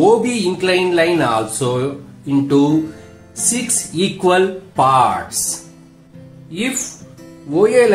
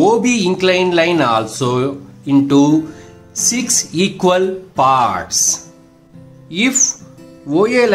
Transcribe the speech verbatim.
O B inclined line also into six equal parts. If O A